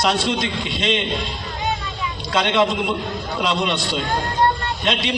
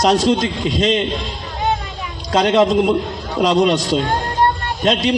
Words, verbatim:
सांस्कृतिक हे कार्यक्रम आपण राबवून असतो. ह्या टीम